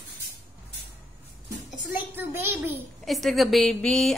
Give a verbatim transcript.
It's like the baby. It's like the baby.